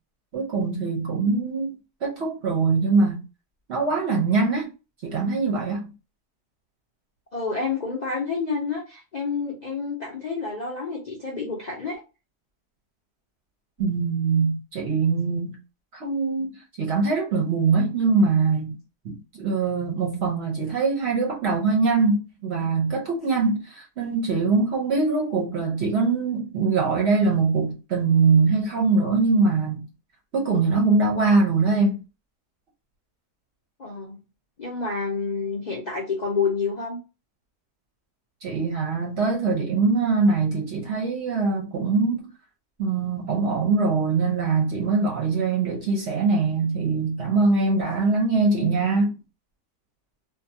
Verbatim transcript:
Cuối cùng thì cũng kết thúc rồi, nhưng mà nó quá là nhanh á, chị cảm thấy như vậy á. Ừ, em cũng bán thấy nhanh á, em em cảm thấy là lo lắng là chị sẽ bị hụt hẫng ấy. Ừm, chị không chị cảm thấy rất là buồn ấy, nhưng mà ờ, một phần là chị thấy hai đứa bắt đầu hơi nhanh và kết thúc nhanh, nên chị cũng không biết rốt cuộc là chị có gọi đây là một cuộc tình hay không nữa, nhưng mà cuối cùng thì nó cũng đã qua rồi đó em. Ờ. Nhưng mà ừm, hiện tại chị còn buồn nhiều không? Chị hả, tới thời điểm ờ, này thì chị thấy ờ, cũng ừ, ổn ổn rồi, nên là chị mới gọi cho em để chia sẻ nè, thì cảm ơn em đã lắng nghe chị nha.